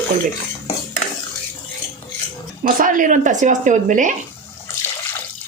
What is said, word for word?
ಕೊಡಬೇಕು. ಮಸಾಲೆಲಿರುವಂಥ ಹಸಿ ವಾಸನೆ ಹೋದ್ಮೇಲೆ